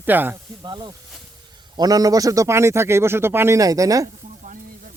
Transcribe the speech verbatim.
এটা ভালো। অন্যান্য বছর তো পানি থাকে, এই বছর তো পানি নাই, তাই না?